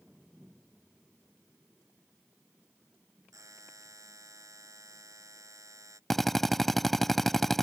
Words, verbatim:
(no speech)